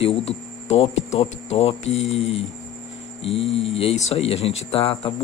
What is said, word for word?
Conteúdo top, top, top. E é isso aí, a gente tá, tá